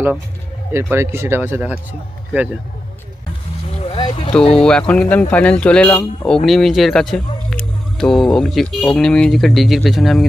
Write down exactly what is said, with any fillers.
হলো এরপরে কি সেটা আছে দেখাচ্ছি, ঠিক আছে। তো এখন কিন্তু আমি ফাইনাল চলে এলাম অগ্নি মিউজিকের কাছে। তো অগ্নি মিউজিকের ডিজির পেছনে আমি